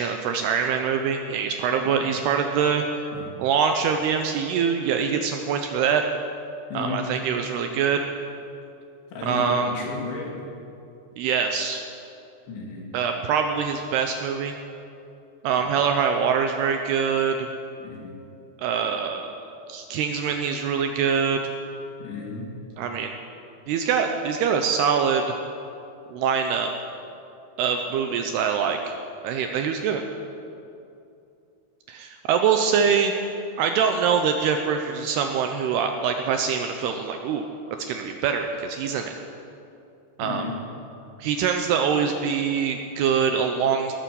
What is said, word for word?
you know, the first Iron Man movie. Yeah, he's part of what? He's part of the launch of the M C U. Yeah, he gets some points for that. Um, mm-hmm. I think it was really good. Um, yes. Mm-hmm. Uh, probably his best movie. Um, Hell or High Water is very good. Mm-hmm. Uh, Kingsman, he's really good. Mm-hmm. I mean, he's got he's got a solid lineup of movies that I like. I think he was good. I will say, I don't know that Jeff Bridges is someone who, I, like, if I see him in a film, I'm like, ooh, that's going to be better because he's in it. Um, he tends to always be good along